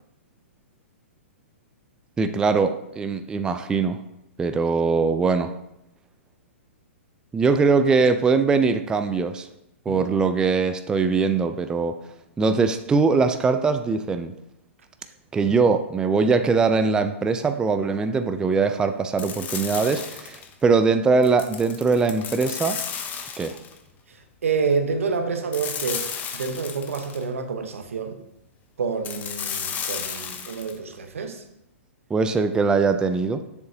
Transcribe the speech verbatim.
Sí, claro, im- imagino. Pero bueno, yo creo que pueden venir cambios por lo que estoy viendo, pero entonces tú, las cartas dicen que yo me voy a quedar en la empresa probablemente porque voy a dejar pasar oportunidades, pero dentro de la, dentro de la empresa, ¿qué? Eh, dentro de la empresa veo que dentro de poco vas a tener una conversación con, con uno de tus jefes. Puede ser que la haya tenido.